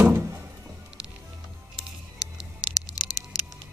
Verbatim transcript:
(no speech)